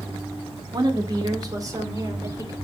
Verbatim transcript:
One of the beaters was so near that he could